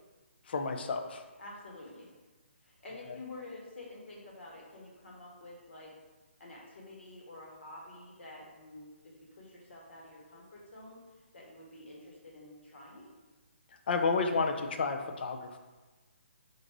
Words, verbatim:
for myself. Absolutely. And okay. If you were to sit and think about it, can you come up with like an activity or a hobby that you, if you push yourself out of your comfort zone, that you would be interested in trying? I've always wanted to try photography.